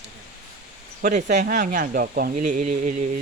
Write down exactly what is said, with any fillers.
บ่ได้ใส่ห้าวยากดอกกองอีหลีอีหลีอีหลี